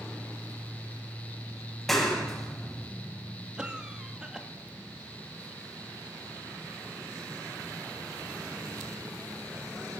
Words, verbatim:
(no speech)